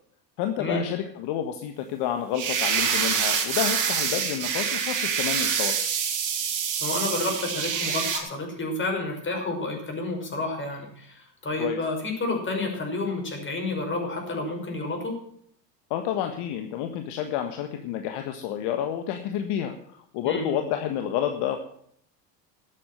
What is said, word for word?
فأنت بقى ماشي. شارك تجربة بسيطة كده عن غلطة اتعلمت منها، وده هيفتح الباب للنقاش ويخفف كمان من التوتر. هو أنا جربت أشاركهم غلطة حصلت لي وفعلا ارتاحوا وبقوا يتكلموا بصراحة يعني. طيب كويس. آه، في طرق تانية تخليهم متشجعين يجربوا حتى لو ممكن يغلطوا؟ اه طبعا في، انت ممكن تشجع مشاركة النجاحات الصغيرة وتحتفل بيها، وبرضه مم. وضح ان الغلط ده